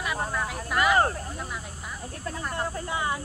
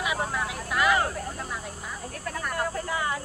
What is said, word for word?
Wala bang nakita? Wala nakita? Hindi pa nakakapila.